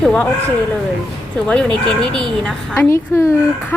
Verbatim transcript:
ถือว่าโอเคเลยถือว่าอยู่ในเกณฑ์ที่ดีนะคะอันนี้คือ